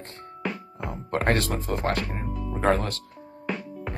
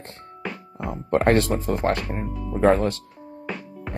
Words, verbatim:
Um, but I just went for the flash cannon regardless.